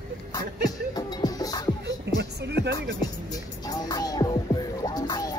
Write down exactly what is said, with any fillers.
お前それで何ができんだよ。